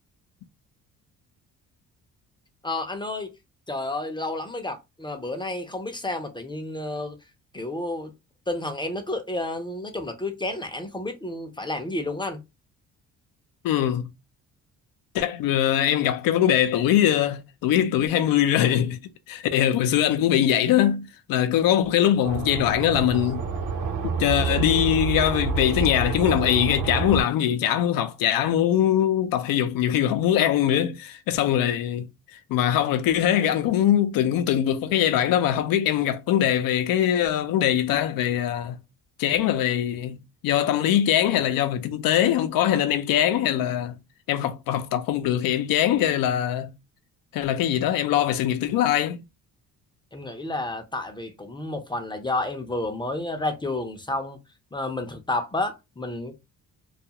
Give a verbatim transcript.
Ờ, anh ơi, trời ơi, lâu lắm mới gặp. Mà bữa nay không biết sao mà tự nhiên ờ, kiểu tinh thần em nó cứ ờ, nói chung là cứ chán nản, không biết phải làm cái gì luôn á anh. Ừ, chắc ờ, em gặp cái vấn đề tuổi ờ, tuổi tuổi hai mươi rồi. Thì hồi xưa anh cũng bị vậy đó, là có có một cái lúc một giai đoạn đó là mình chờ đi ra về, về tới nhà là chỉ muốn nằm ì ra, chả muốn làm gì, chả muốn học, chả muốn tập thể dục, nhiều khi còn không muốn ăn nữa. Cái xong rồi mà không, rồi cứ thế cái anh cũng từng cũng từng vượt qua cái giai đoạn đó. Mà không biết em gặp vấn đề về cái ờ, vấn đề gì ta, về ờ, chán là về do tâm lý chán, hay là do về kinh tế không có, hay nên em chán, hay là em học học tập không được thì em chán, hay là hay là cái gì đó em lo về sự nghiệp tương lai. Em nghĩ là tại vì cũng một phần là do em vừa mới ra trường xong mà mình thực tập á, mình